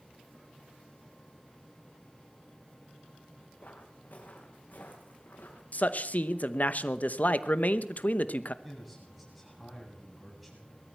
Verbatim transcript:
Such seeds of national dislike remained between the two countries.